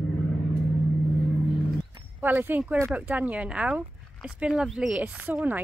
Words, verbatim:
Well, I think we're about done here now. It's been lovely. It's so nice.